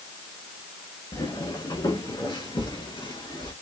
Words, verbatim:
(no speech)